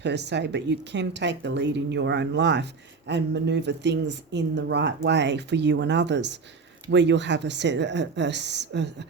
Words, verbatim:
per se, but you can take the lead in your own life and maneuver things in the right way for you and others, where you'll have a, set, a, a, a